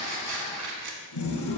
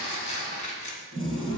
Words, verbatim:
(no speech)